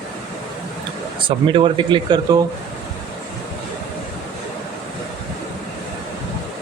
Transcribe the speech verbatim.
सबमिटवरती click करतो.